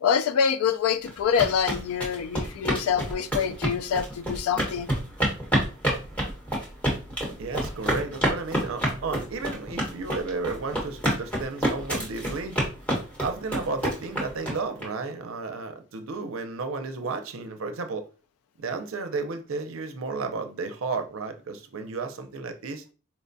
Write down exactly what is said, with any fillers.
Well, it's a very good way to put it. Like you, you feel yourself whispering to yourself to do something. Yeah, that's correct. That's what I mean. Oh, even if you ever want to understand someone deeply, ask them about the thing that they love, right? Uh, to do when no one is watching. For example, the answer they will tell you is more about their heart, right? Because when you ask something like this,